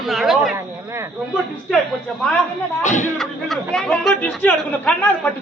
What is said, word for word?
ரொம்ப டிஸ்ட் ஆகி போச்சம்மா. ரொம்ப டிஸ்ட் எடுக்கணும். கண்ணாரு பட்டு